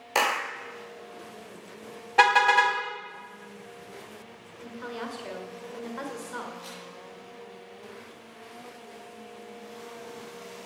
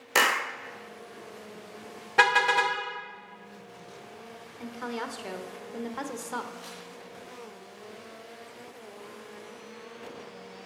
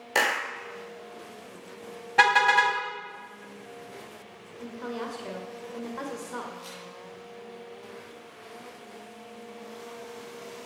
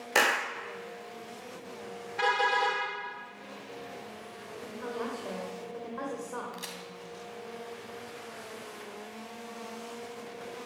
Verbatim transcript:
Cagliostro, and the puzzle solved.